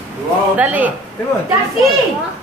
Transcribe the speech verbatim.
Wow. Dali. Dasi!